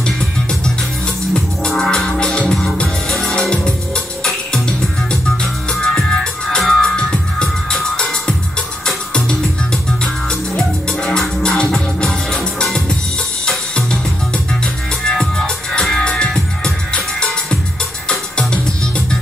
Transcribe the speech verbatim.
(no speech)